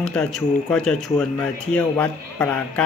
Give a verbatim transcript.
ตาชูก็จะชวนมาเที่ยววัดปราเก้า